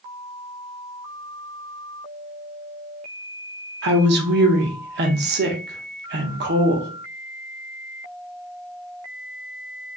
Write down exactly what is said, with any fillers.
I was weary and sick and cold.